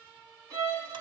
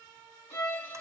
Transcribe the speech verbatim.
(no speech)